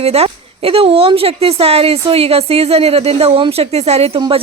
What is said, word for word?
ಇದೆ. ಇದು ಓಂ ಶಕ್ತಿ ಸ್ಯಾರೀಸು. ಈಗ ಸೀಸನ್ ಇರೋದ್ರಿಂದ ಓಂ ಶಕ್ತಿ ಸ್ಯಾರಿ ತುಂಬ